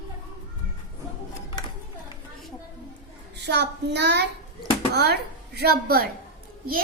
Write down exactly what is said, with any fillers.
Sharpener और rubber. ये